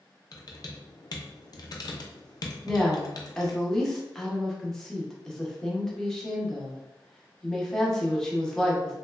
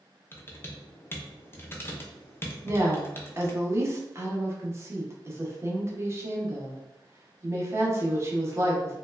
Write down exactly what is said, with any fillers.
Now, as the least atom of conceit is a thing to be ashamed of, you may fancy what she was like this